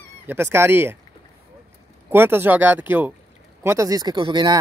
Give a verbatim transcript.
E a pescaria? Quantas jogadas que eu... Quantas iscas que eu joguei na